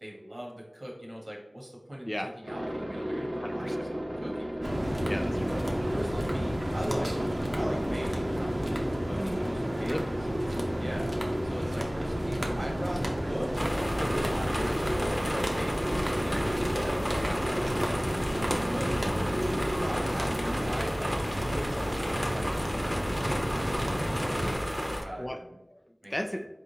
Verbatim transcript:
they love to cook, you know, it's like, what's the point in Yeah. taking out the meal? You're gonna put one hundred percent. rice in cooking. Yeah, that's true. Personally, me, I like I like baking, not cooking most Really? occasions. Yeah, so it's like, personally, I'd rather cook than bake. But if I had to decide, like, cook, like, What? rather than make That's it.